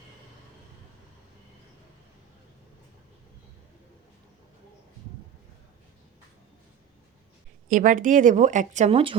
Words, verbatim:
এবার দিয়ে দেব এক চামচ